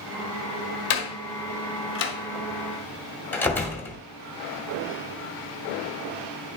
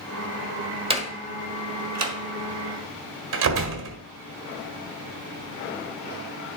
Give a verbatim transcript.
(no speech)